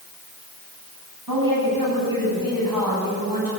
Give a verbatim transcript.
Okay, because we're going to be hard.